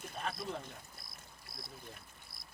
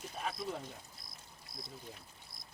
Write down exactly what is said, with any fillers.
Kita aduk kan ya.